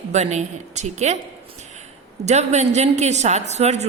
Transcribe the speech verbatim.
बने हैं। ठीक है, जब व्यंजन के साथ स्वर